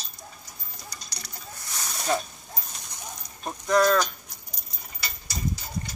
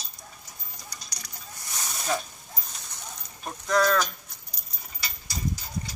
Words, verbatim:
Okay. Hook there.